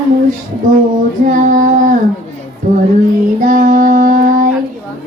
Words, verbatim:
মানুষ বোঝা বড়ই দায়